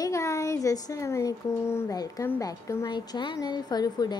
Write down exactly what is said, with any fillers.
Hey guys, assalamualaikum, welcome back to my channel Faru Food